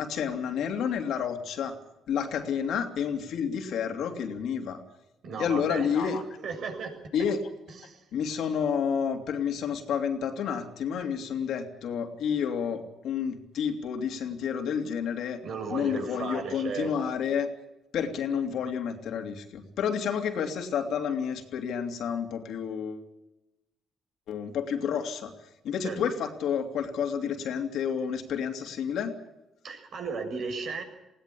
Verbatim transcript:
c'è un anello nella roccia, la catena e un fil di ferro che li univa. No, e allora vabbè, lì, no. lì mi, sono, mi sono spaventato un attimo e mi sono detto, io un tipo di sentiero del genere non lo voglio, non lo voglio fare, continuare, cioè... perché non voglio mettere a rischio. Però diciamo che questa è stata la mia esperienza un po' più, un po' più grossa. Invece tu hai fatto qualcosa di recente o un'esperienza simile? Allora, di recente